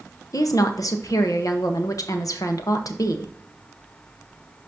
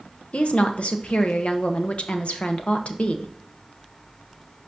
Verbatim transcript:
Is not the superior young woman which Emma's friend ought to be.